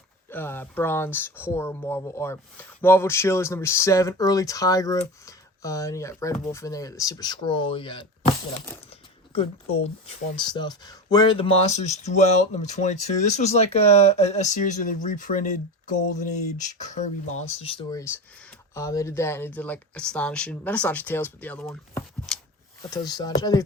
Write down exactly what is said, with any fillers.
uh, bronze horror Marvel art. Marvel Chillers number seven, early Tigra. Uh, and you got Red Wolf in there, the Super Scroll. You got, you know, good old fun stuff. Where the Monsters Dwelt, number twenty-two. This was like a, a, a series where they reprinted Golden Age Kirby monster stories. Uh, they did that, and they did like Astonishing, not Astonishing Tales, but the other one. Not Tales of Astonishing. I think